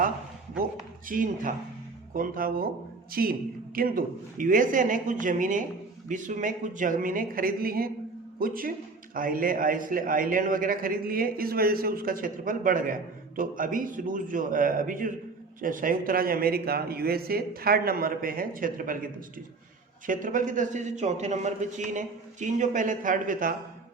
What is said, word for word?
वो चीन था। कौन था वो? चीन। किंतु यूएसए ने कुछ ज़मीनें, विश्व में कुछ ज़मीनें खरीद ली हैं, कुछ आइलैंड आइलैंड वगैरह खरीद लिए, इस वजह से उसका क्षेत्रफल बढ़ गया। तो अभी रूस जो अभी जो संयुक्त राज्य अमेरिका यूएसए थर्ड नंबर पे है क्षेत्रफल की दृष्टि से। क्षेत्रफल की दृष्टि से चौथे नंबर पे चीन है। चीन जो पहले थर्ड पे था